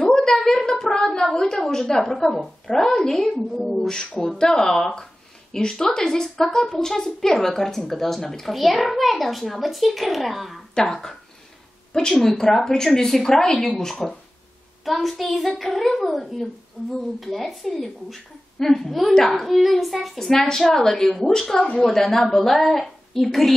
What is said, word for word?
Ну, наверное, про одного и того же. Да, про кого? Про лягушку. Так. И что-то здесь... Какая, получается, первая картинка должна быть? Как первая это? Должна быть икра. Так. Почему икра? Причем здесь икра и лягушка? Потому что из икры вылупляется лягушка. Угу. Ну, так. Ну, не совсем. Сначала лягушка, вот она была икре.